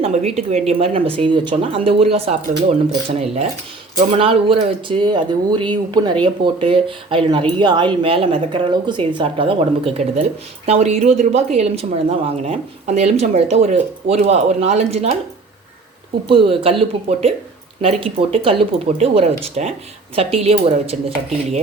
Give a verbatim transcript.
நம்ம வீட்டுக்கு வேண்டிய மாதிரி நம்ம செய்து வச்சோன்னா அந்த ஊறுகாய் சாப்பிட்றதுல ஒன்றும் பிரச்சனை இல்லை. ரொம்ப நாள் ஊற வச்சு அது ஊறி உப்பு நிறைய போட்டு அதில் நிறைய ஆயில் மேலே மிதக்கிற அளவுக்கு செய்து சாப்பிட்டா தான் உடம்புக்கு கெடுதல். நான் ஒரு இருபது ரூபாய்க்கு எலுமிச்சம்பழம் தான் வாங்கினேன். அந்த எலுமிச்சம்பழத்தை ஒரு ஒரு வா ஒரு நாலஞ்சு நாள் உப்பு கல்லுப்பு போட்டு நறுக்கி போட்டு கல்லுப்பு போட்டு ஊற வச்சுட்டேன். சட்டியிலே ஊற வச்சுருந்தேன். சட்டியிலேயே